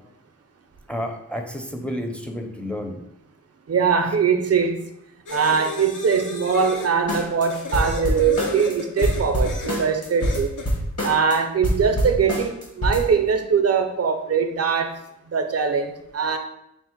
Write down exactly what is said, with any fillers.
uh, accessible instrument to learn. Yeah, it's it's uh, it's a small and the cost are very straightforward to the straight way. And it's just getting my fingers to the corporate that's the challenge. And